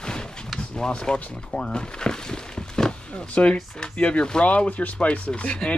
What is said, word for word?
This is the last box in the corner. Oh, so spices. You have your bra with your spices and